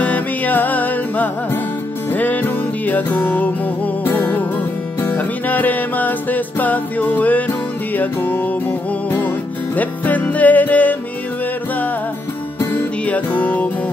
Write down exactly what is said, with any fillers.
de mi alma en un día como hoy. Caminaré más despacio en un día como hoy. Defenderé mi verdad un día como hoy.